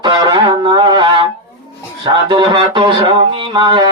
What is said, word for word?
তারা না সাদের হাতে স্বামী মায়া